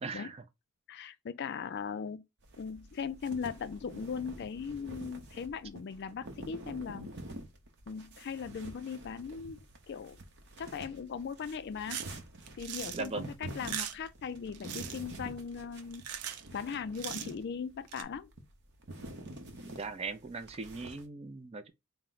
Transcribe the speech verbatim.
Đấy. Với cả, ừm, xem xem là tận dụng luôn cái thế mạnh của mình làm bác sĩ xem là ừm, hay là đừng có đi bán, kiểu chắc là em cũng có mối quan hệ mà, tìm hiểu Dạ xem có vâng. cái cách làm nào khác thay vì phải đi kinh doanh, ơ, bán hàng như bọn chị đi, vất vả lắm. Thực ra là em cũng đang suy nghĩ nói ch